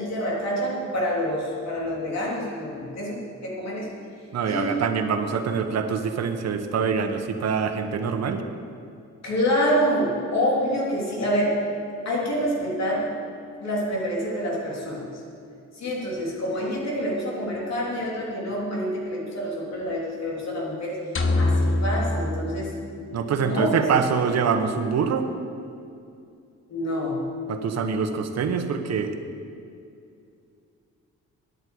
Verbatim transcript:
de racacha para los, para los veganos y los, eso, que comen eso. No, y ahora Y también vamos a tener platos diferenciales para veganos y para gente normal. claro, obvio que sí. A ver, hay que respetar las preferencias de las personas. Sí, entonces, como hay gente que le gusta comer carne, hay otra que no, como hay gente que le gusta a los hombres, hay otros que le gusta a las mujeres, así pasa. Entonces, No, pues entonces no, de pues paso llevamos un burro no. para tus amigos costeños, porque